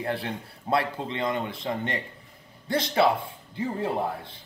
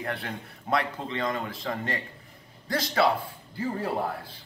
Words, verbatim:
as in Mike Pugliano and his son Nick. This stuff, do you realize